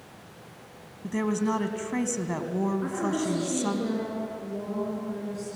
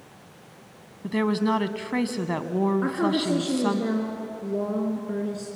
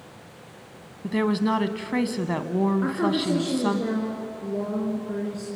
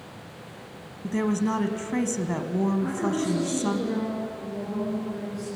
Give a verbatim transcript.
There was not a trace of that warm, flushing sun.